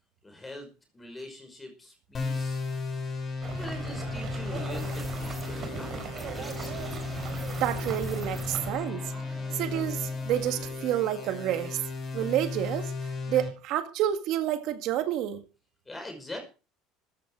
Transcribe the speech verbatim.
You know, health, relationships, peace. How will I just teach you real things instead of advice? That really makes sense. Cities, they just feel like a race. Villages, they actually feel like a journey. Yeah, exact.